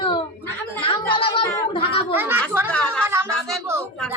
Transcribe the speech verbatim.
নাম বলা বলবো ঢাকা বলবো